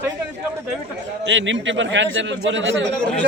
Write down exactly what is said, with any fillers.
ಏ ನಿಮ್ ಟಿಪ್ಪರ್ ಕಾಣ್ತಾರೆ